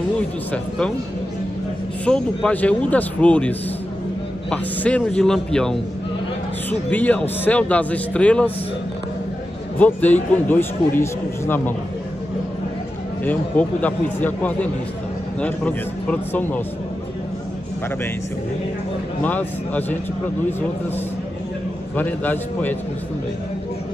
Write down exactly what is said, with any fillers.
Luz do Sertão, sou do Pajeú das Flores, parceiro de Lampião, subi ao céu das estrelas, voltei com dois coriscos na mão. É um pouco da poesia cordelista, né? Produ produção nossa. Parabéns, seu. Mas a gente produz outras variedades poéticas também.